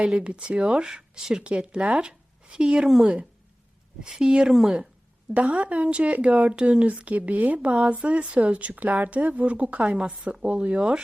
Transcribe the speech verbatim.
ile bitiyor. Şirketler, firmy, firmy. Daha önce gördüğünüz gibi bazı sözcüklerde vurgu kayması oluyor.